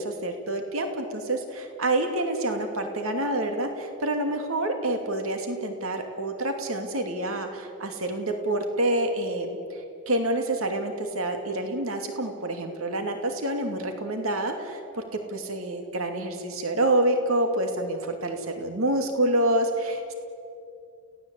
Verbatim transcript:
hacer todo el tiempo. Entonces ahí tienes ya una parte ganada, ¿verdad? Pero a lo mejor eh, podrías intentar otra opción, sería hacer un deporte eh, que no necesariamente sea ir al gimnasio, como por ejemplo la natación, es muy recomendada porque pues eh, gran ejercicio aeróbico, puedes también fortalecer los músculos.